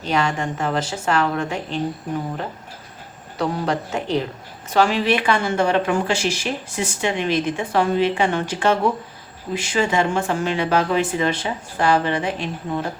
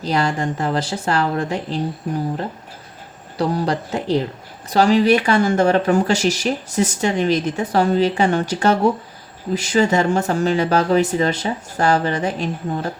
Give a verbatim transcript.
ಯಾದಂಥ ವರ್ಷ ಸಾವಿರದ ಎಂಟುನೂರ ತೊಂಬತ್ತ ಏಳು. ಸ್ವಾಮಿ ವಿವೇಕಾನಂದವರ ಪ್ರಮುಖ ಶಿಷ್ಯೆ ಸಿಸ್ಟರ್ ನಿವೇದಿತಾ. ಸ್ವಾಮಿ ವಿವೇಕಾನಂದ ಚಿಕಾಗೋ ವಿಶ್ವ ಧರ್ಮ ಸಮ್ಮೇಳನ ಭಾಗವಹಿಸಿದ ವರ್ಷ ಸಾವಿರದ ಎಂಟುನೂರ